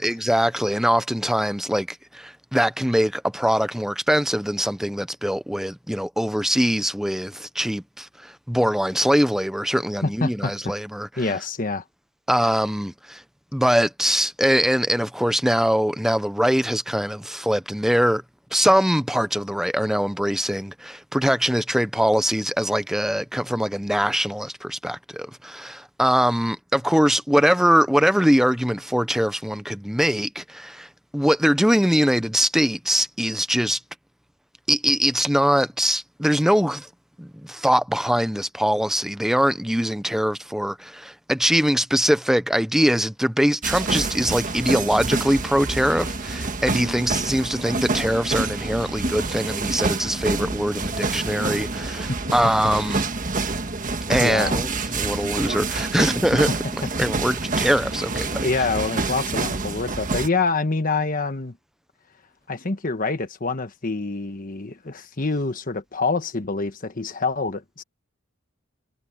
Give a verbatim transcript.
Exactly. And oftentimes, like, that can make a product more expensive than something that's built with, you know, overseas with cheap, borderline slave labor, certainly ununionized labor. Yes, yeah. Um, but and and of course now now the right has kind of flipped, and they're some parts of the right are now embracing protectionist trade policies as like a from like a nationalist perspective. Um, of course, whatever whatever the argument for tariffs one could make, what they're doing in the United States is just it, it's not. There's no thought behind this policy. They aren't using tariffs for achieving specific ideas. They're based. Trump just is like ideologically pro-tariff, and he thinks seems to think that tariffs are an inherently good thing. I mean, he said it's his favorite word in the dictionary. Um, and what a loser! My favorite word is tariffs. Okay. But. Yeah, well, there's lots of wonderful words out there. Yeah, I mean, I um. I think you're right. It's one of the few sort of policy beliefs that he's held